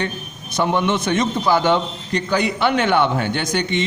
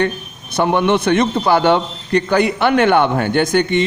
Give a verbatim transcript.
संबंधों से युक्त पादप के कई अन्य लाभ हैं, जैसे कि